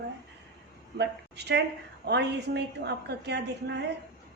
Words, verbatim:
But stand. और इसमें तो आपका क्या देखना है,